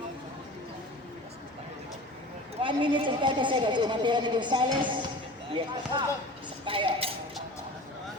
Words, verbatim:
One minute and thirty seconds. Mateo de Gonzalez. Yes. Tayo.